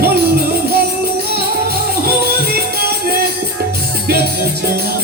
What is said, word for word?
বন্ধু